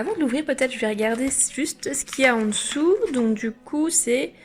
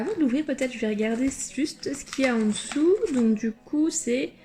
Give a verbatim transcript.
Avant de l'ouvrir, peut-être je vais regarder juste ce qu'il y a en dessous. Donc du coup, c'est